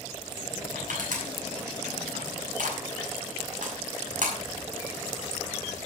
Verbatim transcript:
(no speech)